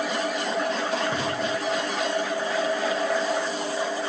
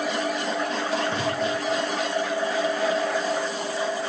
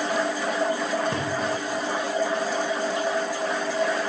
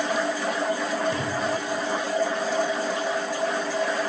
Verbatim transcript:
(no speech)